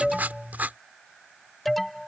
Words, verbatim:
(no speech)